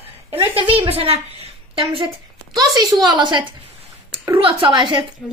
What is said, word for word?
Ja nyt viimeisenä tämmöiset tosi suolaiset ruotsalaiset